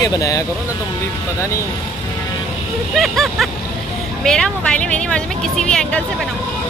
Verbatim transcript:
बनाया करो ना तुम भी, पता नहीं। मेरा मोबाइल है, मेरी मर्जी में किसी भी एंगल से बनाऊँ।